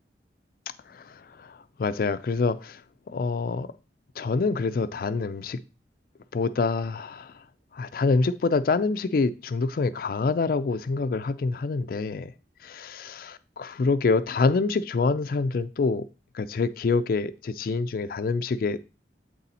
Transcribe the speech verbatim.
맞아요. 그래서 어 저는 그래서 단 음식보다 아 단 음식보다 짠 음식이 중독성이 강하다라고 생각을 하긴 하는데 그러게요. 단 음식 좋아하는 사람들은 또 그러니까 제 기억에 제 지인 중에 단 음식에